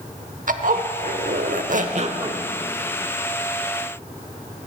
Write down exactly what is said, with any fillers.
(no speech)